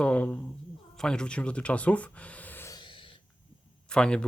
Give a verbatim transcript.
to fajnie, że wrócimy do tych czasów. Fajnie było.